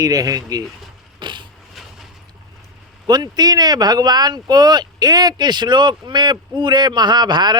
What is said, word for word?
रहेंगे। कुंती ने भगवान को एक श्लोक में पूरे महाभारत